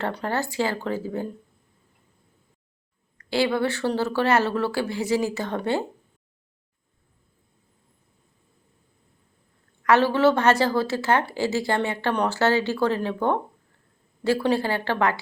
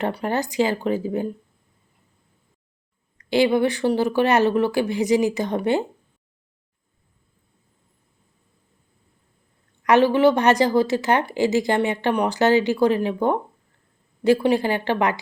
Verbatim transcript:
ভিডিওটা আপনারা শেয়ার করে দিবেন। এইভাবে সুন্দর করে আলুগুলোকে ভেজে নিতে হবে। আলুগুলো ভাজা হতে থাক, এদিকে আমি একটা মশলা রেডি করে নেব। দেখুন এখানে একটা বাটি